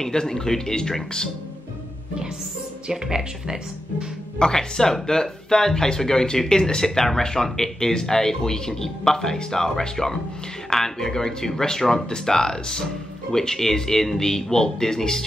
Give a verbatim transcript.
thing it doesn't include is drinks. Yes, so you have to pay extra for those. Okay, so the third place we're going to isn't a sit-down restaurant, it is a all-you-can-eat buffet style restaurant. And we are going to Restaurant des Stars, which is in the Walt Disney